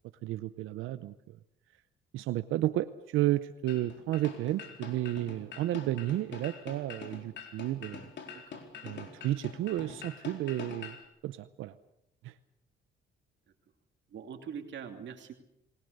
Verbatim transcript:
Pas très développé là-bas, donc heu, ils s'embêtent pas. Donc ouais, tu tu te prends un VPN, tu te mets en Albanie et là tu as, heu, YouTube, heu heu, Twitch et tout, heu, sans pub et comme ça, voilà. D'accord. Bon, en tous les cas, merci